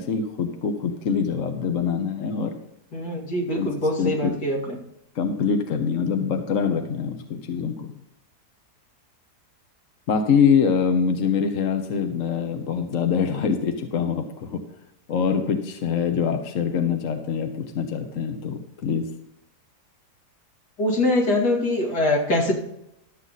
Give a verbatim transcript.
ऐसे ही खुद को खुद के लिए जवाबदेह बनाना है और हुँ, जी, बिल्कुल, बहुत सही बात कंसिस्टेंटली कही आपने। कंप्लीट करनी है, मतलब बरकरार रखना है उसको चीज़ों को। बाकी अ, मुझे मेरे ख़्याल से मैं बहुत ज़्यादा एडवाइस दे चुका हूँ आपको और कुछ है जो आप शेयर करना चाहते हैं या पूछना चाहते हैं तो प्लीज़? पूछना ये चाहता हूँ कि अ, कैसे